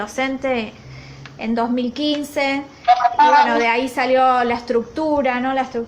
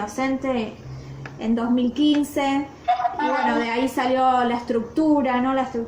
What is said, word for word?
docente en dos mil quince, y bueno, de ahí salió la estructura, ¿no? La estru